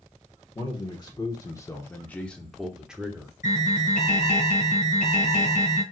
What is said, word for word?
One of them exposed himself and Jason pulled the trigger.